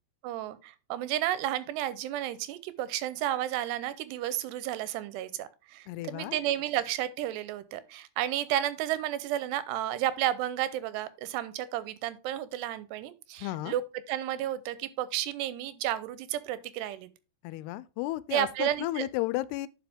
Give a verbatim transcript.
हो. अ, म्हणजे ना लहानपणी आजी म्हणायची, की पक्ष्यांचा आवाज आला ना, की दिवस सुरू झाला समजायचा. अरे तर मी वाह! ते नेहमी लक्षात ठेवलेलं होतं. आणि त्यानंतर जर म्हणायचं झालं ना, अ, जे आपल्या अभंगात आहे बघा, जसं आमच्या कवितांत पण होतं लहानपणी, हां. लोककथांमध्ये होतं, की पक्षी नेहमी जागृतीचं प्रतीक राहिलेत. अरे वाह! हो, ते ते आपल्याला असतात ना, निसर्ग म्हणजे तेवढं ते